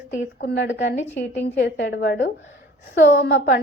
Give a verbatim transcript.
తీసుకున్నాడు కానీ చీటింగ్ చేశాడు వాడు. సో మా పండు